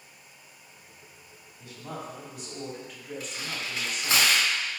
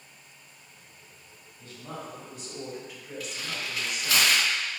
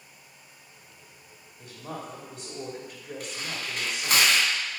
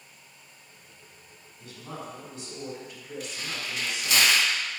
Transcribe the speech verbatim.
His mother was ordered to dress him up in his son.